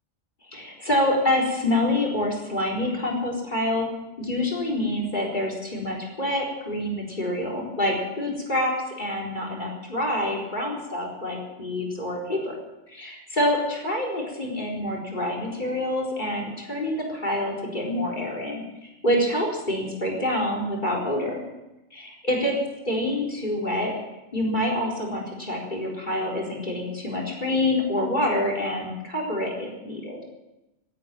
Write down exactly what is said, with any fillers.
So, a smelly or slimy compost pile usually means that there's too much wet, green material, like food scraps, and not enough dry, brown stuff like leaves or paper. So, try mixing in more dry materials and turning the pile to get more air in, which helps things break down without odor. If it's staying too wet, you might also want to check that your pile isn't getting too much rain or water and cover it if needed.